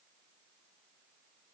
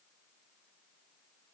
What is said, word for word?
(no speech)